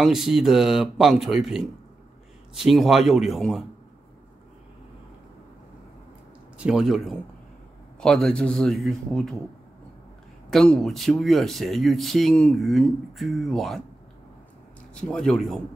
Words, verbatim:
江西的棒槌品，青花釉里红啊，青花釉里红，画的就是渔夫图。庚午秋月，写于青云居晚，青花釉里红。